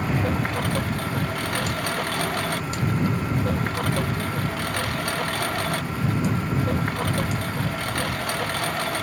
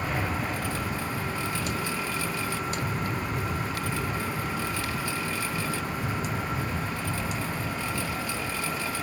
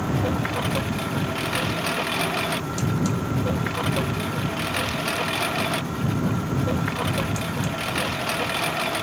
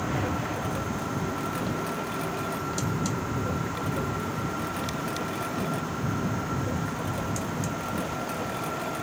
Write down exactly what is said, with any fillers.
(no speech)